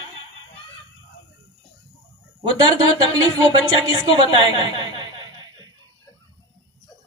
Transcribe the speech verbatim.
वो दर्द वो तकलीफ वो बच्चा किसको बताएगा?